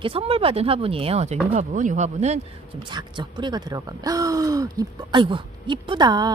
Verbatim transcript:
이게 선물 받은 화분이에요. 저 이 화분, 이 화분은 좀 작죠. 뿌리가 들어가면. 이뻐. 아이고, 이쁘다.